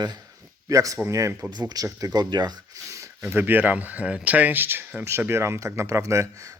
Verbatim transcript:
Jak wspomniałem, po dwóch, trzech tygodniach wybieram część, przebieram tak naprawdę